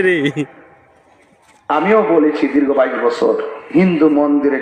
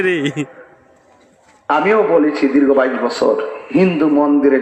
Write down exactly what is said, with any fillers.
আমিও বলেছি দীর্ঘ বাইশ বছর হিন্দু মন্দিরে